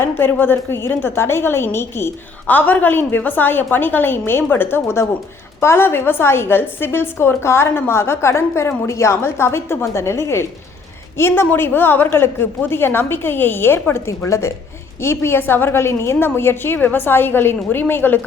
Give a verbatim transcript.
பெறுவதற்கு இருந்த தடைகளை நீக்கி அவர்களின் விவசாய பணிகளை மேம்படுத்த உதவும். பல விவசாயிகள் சிபில் ஸ்கோர் காரணமாக கடன் பெற முடியாமல் தவித்து வந்த நிலையில் இந்த முடிவு அவர்களுக்கு புதிய நம்பிக்கையை ஏற்படுத்தியுள்ளது. இபிஎஸ் அவர்களின் இந்த முயற்சி விவசாயிகளின் உரிமைகளுக்கு